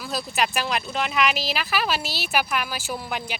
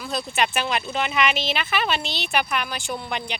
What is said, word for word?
อำเภอกุจจับจังหวัดอุดรธานีนะคะวันนี้จะพามาชมบรรยา